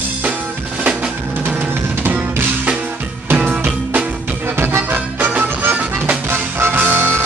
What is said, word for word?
(no speech)